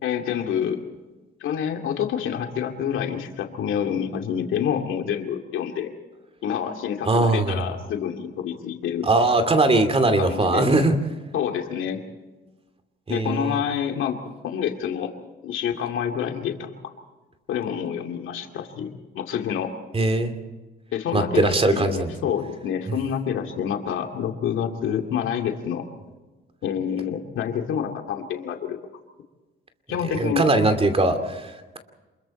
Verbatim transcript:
えー全部、去年、一昨年のはちがつぐらいにいっさくめを読み始めても、もう全部読んで、今は新作が出たらあすぐに飛びついてるあ、ああ、かなり、かなりのファ感じで、ン。そうですね。で、このええ前、まあ、今月のにしゅうかんまえぐらいに出たのかな。それももう読みましたし、もう次の、ええで、そんだ待ってらっしゃるけ出して、感じなんですね。そうですね、そんだけ出して、またろくがつ、まあ来月の、えー来月もなんか短編が出るとか。基本的に、かなりなんていうか、